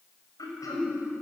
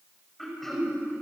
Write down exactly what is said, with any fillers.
(no speech)